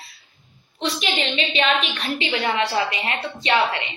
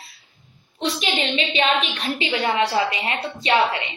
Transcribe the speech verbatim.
उसके दिल में प्यार की घंटी बजाना चाहते हैं तो क्या करें।